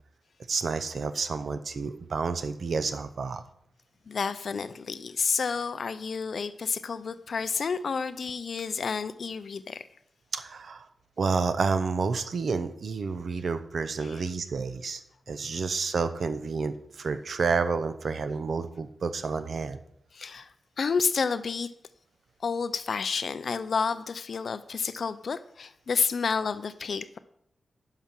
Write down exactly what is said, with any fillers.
It's nice to have someone to bounce ideas off of. Definitely. So, are you a physical book person or do you use an e reader? Well, I'm mostly an e-reader person these days. It's just so convenient for travel and for having multiple books on hand. I'm still a bit old fashioned. I love the feel of physical book, the smell of the paper.